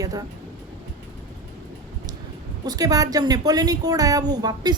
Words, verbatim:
था। उसके बाद जब नेपोलियन कोड आया वो वापस